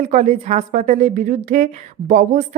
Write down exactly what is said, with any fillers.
college হাসপাতালের বিরুদ্ধে ব্যবস্থা